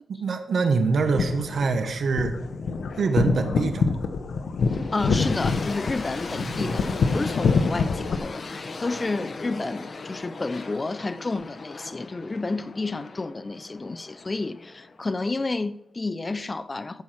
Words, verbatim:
那那你们那儿的蔬菜是日本本地长的？嗯，是的，就是日本本地的，不是从国外进口的，都是日本就是本国它种的那些，就是日本土地上种的那些东西，所以可能因为地也少吧，然后